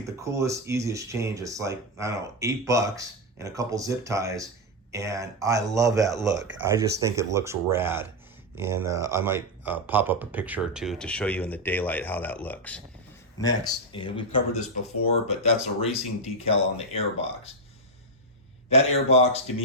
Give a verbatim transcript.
The coolest, easiest change is like, I don't know, eight bucks and a couple zip ties. And I love that look. I just think it looks rad. And uh, I might uh, pop up a picture or two to show you in the daylight how that looks. Next, and we've covered this before, but that's a racing decal on the airbox. That airbox to me